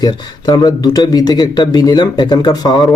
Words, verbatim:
তো আমরা দুটো বি থেকে একটা বি নিলাম, এখানকার পাওয়ার